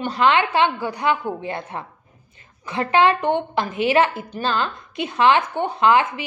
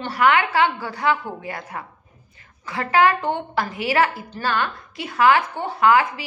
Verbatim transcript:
कुम्हार का गधा खो गया था। घटाटोप अंधेरा इतना कि हाथ को हाथ भी